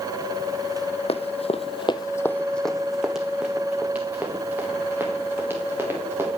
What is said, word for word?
(no speech)